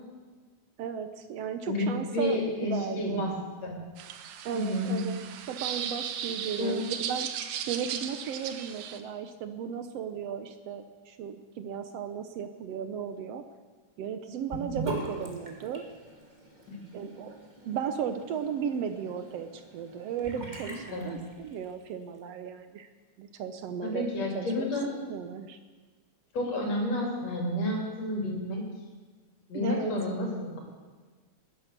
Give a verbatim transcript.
Evet, yani çok Büyük şansa bir etki bağlı. baskı. Hı Evet, hı. evet. Hep aynı baskıyı görüyoruz. Ben yönetime soruyordum mesela işte bu nasıl oluyor, işte şu kimyasal nasıl yapılıyor, ne oluyor? Yöneticim bana cevap veremiyordu. Yani o, ben sordukça onun bilmediği ortaya çıkıyordu. E, öyle bir çalışmak Evet. istemiyor firmalar yani. Tabii Çalışanları ki ya çalışmak günün istemiyorlar. çok önemli aslında yani ne yaptığını bilmek bilmek Evet. zorundasın da.